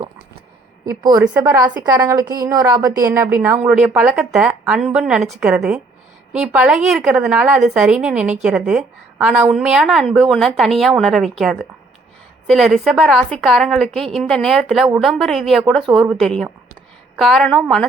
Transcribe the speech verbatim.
இப்போது ரிஷப ராசிக்காரங்களுக்கு இன்னொரு ஆபத்து என்ன அப்படின்னா, உங்களுடைய பழக்கத்தை அன்புன்னு நினச்சிக்கிறது. நீ பழகி இருக்கிறதுனால அது சரின்னு நினைக்கிறது. ஆனால் உண்மையான அன்பு உன்னை தனியாக உணர வைக்காது. சில ரிஷப ராசிக்காரங்களுக்கு இந்த நேரத்தில் உடம்பு ரீதியாக கூட சோர்வு தெரியும். காரணம், மனசு